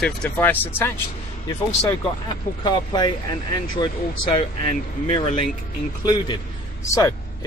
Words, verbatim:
device attached. You've also got Apple CarPlay and Android Auto and MirrorLink included. So